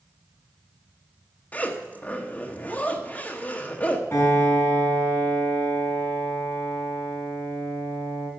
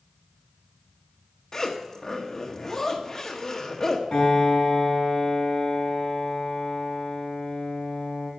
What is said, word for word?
(no speech)